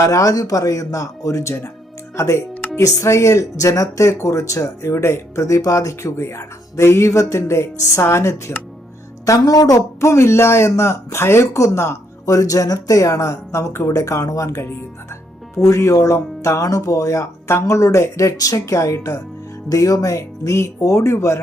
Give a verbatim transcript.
പരാതി പറയുന്ന ഒരു ജനം. അതെ, ഇസ്രായേൽ ജനത്തെക്കുറിച്ച് ഇവിടെ പ്രതിപാദിക്കുകയാണ്. ദൈവത്തിൻ്റെ സാന്നിധ്യം തങ്ങളോടൊപ്പമില്ല എന്ന് ഭയക്കുന്ന ഒരു ജനത്തെയാണ് നമുക്കിവിടെ കാണുവാൻ കഴിയുന്നത്. പൂഴിയോളം താണുപോയ തങ്ങളുടെ രക്ഷയ്ക്കായിട്ട് ദൈവമേ നീ ഓടി വരണം